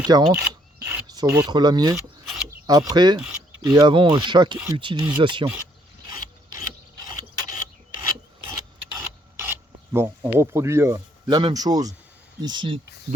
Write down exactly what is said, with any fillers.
quarante sur votre lamier après et avant chaque utilisation. Bon, on reproduit euh, la même chose ici.